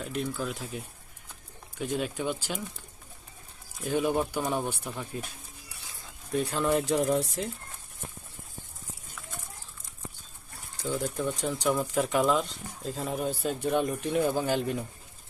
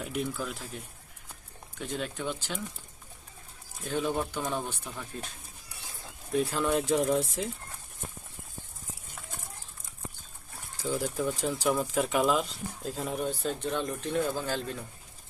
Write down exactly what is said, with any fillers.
ডিম করে থাকে। তো যে দেখতে পাচ্ছেন এই হলো বর্তমান অবস্থা পাখির। তো এখানেও এক জোড়া রয়েছে। তো দেখতে পাচ্ছেন চমৎকার কালার। এখানে রয়েছে এক জোড়া লুটিনো এবং অ্যালবিনো।